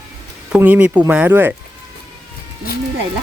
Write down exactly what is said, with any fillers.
พรุ่งนี้มีปูม้าด้วยมีไหลละ